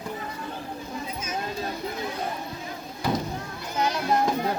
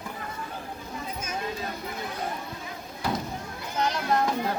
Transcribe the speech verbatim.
చాలా బాగుంది.